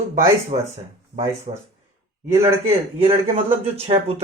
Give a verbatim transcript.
बाईस वर्ष है, बाईस वर्ष। ये लड़के ये लड़के मतलब जो छह पुत्र